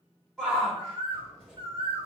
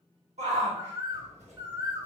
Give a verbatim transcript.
Fuck!